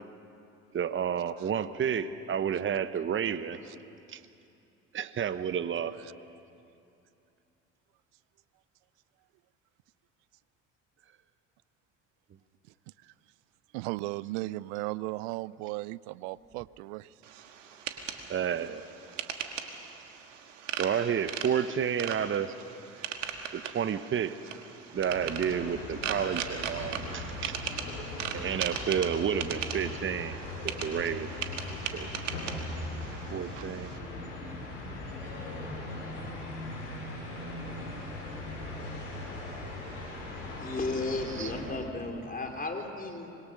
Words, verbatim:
the uh, one pick, I would have had the Ravens. That would have lost. A little nigga, man, a little homeboy, he talking about fuck the race. Uh, so I hit fourteen out of the twenty picks that I did with the college and uh, N F L. Would have been fifteen with the Ravens. fourteen. Yeah, I'm not done. I, I don't even.